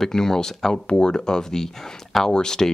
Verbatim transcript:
numerals outboard of the hour station.